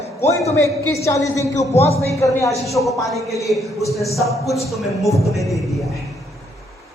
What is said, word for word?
कोई तुम्हें इक्कीस चालीस दिन की उपवास नहीं करनी आशीषों को पाने के लिए, उसने सब कुछ तुम्हें मुफ्त में दे दिया है।